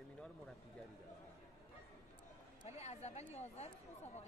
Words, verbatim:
سمینار مربیگری دارم. ولی از اول یازده مسابقه